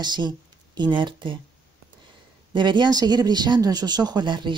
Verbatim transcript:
así, inerte. Deberían seguir brillando en sus ojos las risas.